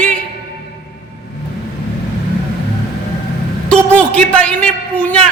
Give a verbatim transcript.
Tubuh kita ini punya